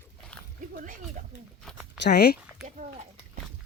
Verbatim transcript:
ญี่ปุ่นไม่มีดอกใช่